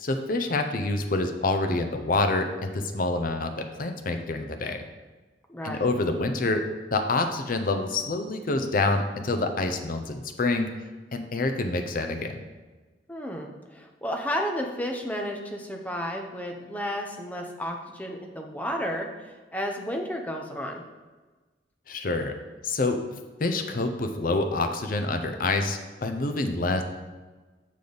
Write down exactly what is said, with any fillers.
So fish have to use what is already in the water and the small amount that plants make during the day. And Right. over the winter, the oxygen level slowly goes down until the ice melts in spring and air can mix in again. Hmm. Well, how do the fish manage to survive with less and less oxygen in the water as winter goes on? Sure. So fish cope with low oxygen under ice by moving less